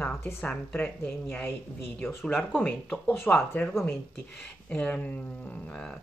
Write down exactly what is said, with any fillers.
sempre dei miei video sull'argomento o su altri argomenti ehm,